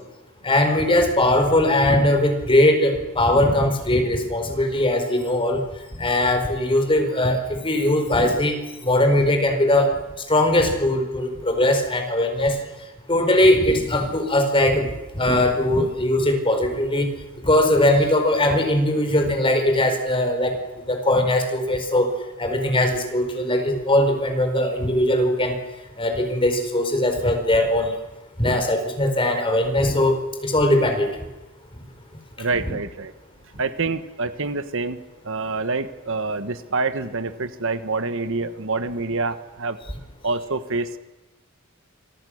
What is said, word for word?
And media is powerful, and uh, with great power comes great responsibility, as we know all. And if we use the uh, if we use wisely, modern media can be the strongest tool to progress and awareness. Totally, it's up to us, like uh, to use it positively, because when we talk about every individual thing, like it has uh, like the coin has two faces, so everything has its two faces. Like it all depend on the individual who can uh, taking these resources as well their own uh, selfishness and awareness. So it's all dependent. Right, right, right. I think I think the same. Uh, like uh, despite its benefits, like modern media, modern media have also faced